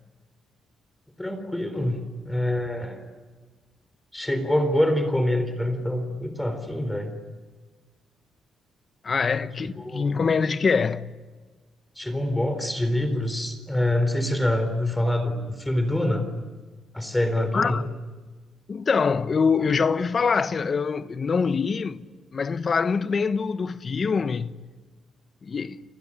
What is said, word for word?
Tranquilo. É, chegou agora me comendo aqui pra mim, tá muito afim, velho. Ah, é? Que, que Chegou, encomenda de que é? chegou um box de livros. É, não sei se você já ouviu falar do, do filme Duna, a série lá Duna. Então, eu, eu já ouvi falar, assim, eu não li, mas me falaram muito bem do, do filme.